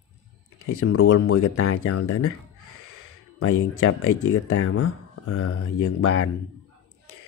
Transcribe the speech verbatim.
hay xâm ruột mùi cái ta chào tới nè và dừng chập ấy chỉ cái ta mà uh, dừng bàn